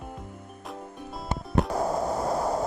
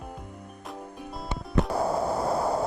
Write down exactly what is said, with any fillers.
(no speech)